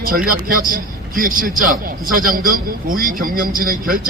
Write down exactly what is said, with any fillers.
전략기획실장, 부사장 등 고위 경영진의 결정